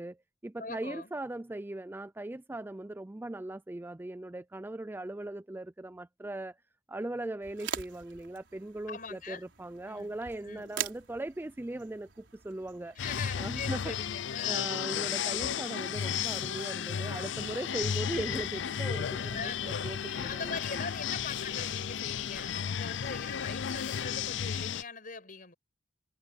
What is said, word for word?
இப்ப ஓஹோ! தயிர் சாதம் செய்வேன். நான் தயிர் சாதம் வந்து ரொம்ப நல்லா செய்வேன். அது என்னுடைய கணவருடைய அலுவலகத்துல இருக்கிற மற்ற அலுவலக வேலை செய்வாங்க இல்லைங்களா? பெண்களும் சில ஆமாங்க. பேர் இருப்பாங்க. ம், அவங்கலாம் ம். என்னன்னா வந்து தொலைபேசியிலேயே வந்து என்ன கூப்பிட்டு சொல்லுவாங்க. சரிங்க. அ உங்களோட தயிர் சாதம் வந்து ரொம்ப அருமையா இருந்தது. அடுத்த முறை செய்யும்போது எங்களுக்கு எக்ஸ்ட்ரா ஒரு அஞ்சு பீஸ்ல போட்டு அந்த குடுங்க. மாரி ஏதாவது என்ன பாத்திரங்கள் நீங்க செய்வீங்க? நீங்க வந்து ஏன்னா தயிர் சாதம்ங்கிறது கொஞ்சம் எளிமையானது அப்படிங்கும்போது